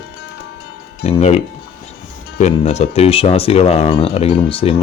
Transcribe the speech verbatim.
നിങ്ങൾ പിന്നെ സത്യവിശ്വാസികളാണ് അല്ലെങ്കിൽ മുസ്ലിങ്ങൾ